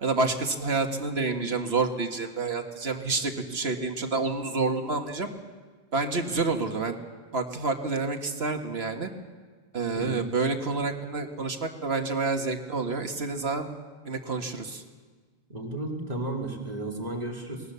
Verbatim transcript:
Ya da başkasının hayatını deneyimleyeceğim, zor diyeceğim bir hayat diyeceğim. Hiç de kötü şey değilmiş. Hatta onun zorluğunu anlayacağım. Bence güzel olurdu. Ben farklı farklı denemek isterdim yani. Ee, böyle konular hakkında konuşmak da bence bayağı zevkli oluyor. İstediğiniz zaman yine konuşuruz. Olur olur tamamdır. Ee, o zaman görüşürüz.